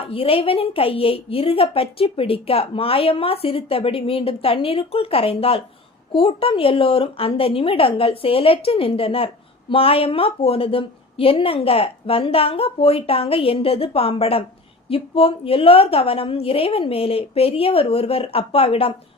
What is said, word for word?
இறைவனின் கையை இறுக பற்றி பிடிக்க மாயம்மா சிரித்தபடி மீண்டும் தண்ணீருக்குள் கரைந்தாள். கூட்டம் எல்லோரும் அந்த நிமிடங்கள் செயலற்று நின்றனர். மாயம்மா போனதும் என்னங்க வந்தாங்க போயிட்டாங்க என்றது பாம்படம். இப்போ எல்லோர் கவனம் இறைவன் மேலே. பெரியவர் ஒருவர் அப்பாவிடம்,